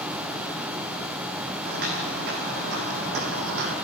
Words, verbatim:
(no speech)